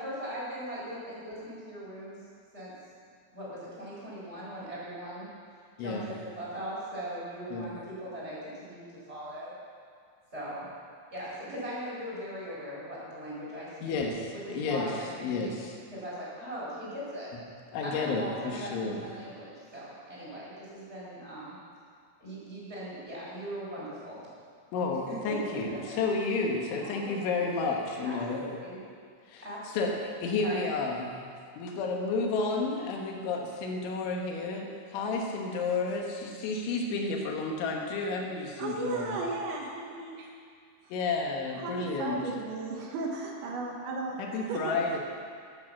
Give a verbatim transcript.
So I've been like li listening to your rooms since, what was it, twenty twenty-one when everyone jumped Yeah. into Clubhouse, so you were Yeah. one of the people that I continued to follow. So, yeah, so 'cause I know you're very aware of what the language I speak Yes, would be yes, bothering me yes. 'cause I was like, "Oh, he gets it." I I don't get know it, why for he doesn't in sure. my language. So, anyway, this has been, um y you've been yeah, you're wonderful. Well, thank you. So are you. So thank you very much, you know. Absolutely. So, Absolutely. here we But are. We've gotta move on, and we've got Sindora here. Hi, Sindora. See, she's been here for a long time too, haven't you, Sindora? Oh, yeah, yeah. Yeah, Happy brilliant. Friday to me. I don't I don't Happy Friday.